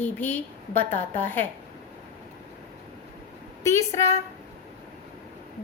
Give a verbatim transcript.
भी बताता है। तीसरा